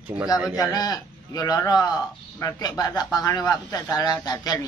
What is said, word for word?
Cuma hanya. Ya loro, berarti badak pangane wae tak salah dadan.